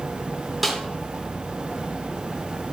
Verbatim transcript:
(no speech)